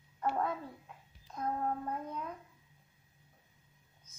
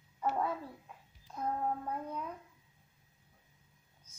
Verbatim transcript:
أو أبيك. Tell mama